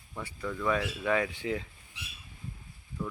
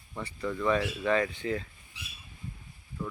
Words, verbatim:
મસ્ત જ જાહેર છે.